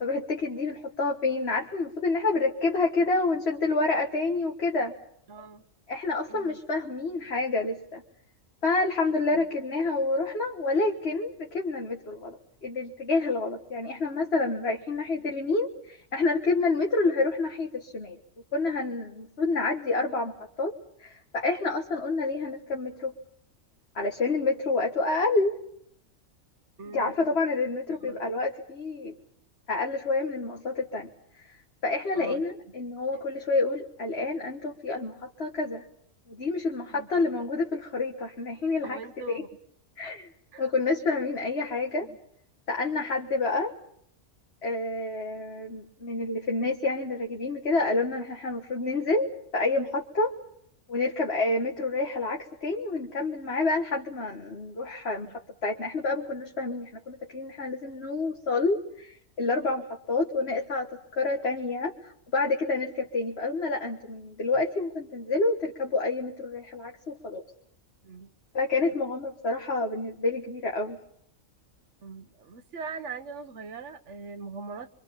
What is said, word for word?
طب التيكت دي بنحطها فين؟ عارفه المفروض ان احنا بنركبها كده ونشد الورقه تاني وكده. اه. احنا اصلا مش فاهمين حاجه لسه. فالحمد لله ركبناها ورحنا، ولكن ركبنا المترو الغلط، الاتجاه الغلط. يعني احنا مثلا رايحين ناحيه اليمين، احنا ركبنا المترو اللي هيروح ناحيه الشمال، وكنا المفروض نعدي اربع محطات. فاحنا اصلا قلنا ليه هنركب مترو؟ علشان المترو وقته اقل. انت عارفه طبعا ان المترو بيبقى الوقت فيه اقل شويه من المواصلات التانية. فاحنا لقينا ان هو كل شويه يقول الان انتم في المحطه كذا، ودي مش المحطه اللي موجوده في الخريطه، احنا رايحين العكس ليه؟ ما كناش فاهمين اي حاجه. سالنا حد بقى من اللي في الناس يعني اللي راكبين كده، قالوا لنا ان احنا المفروض ننزل في اي محطه ونركب مترو رايح العكس تاني ونكمل معاه بقى لحد ما نروح المحطه بتاعتنا. احنا بقى ما كناش فاهمين، احنا كنا فاكرين ان احنا لازم نوصل الاربع محطات ونقطع تذكره تانية وبعد كده نركب تاني. فقالوا لنا لا، انتوا من دلوقتي ممكن تنزلوا وتركبوا اي مترو رايح العكس وخلاص. فكانت مغامره بصراحه بالنسبه لي كبيره قوي. بصي بقى، انا عندي وانا صغيره مغامرات